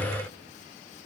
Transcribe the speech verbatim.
(no speech)